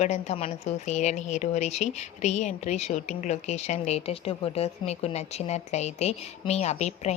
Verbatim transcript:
ఇప్పుడంతా మనసు serial hero Rishi re entry shooting location latest photos మీకు నచ్చినట్లయితే మీ అభిప్రాయం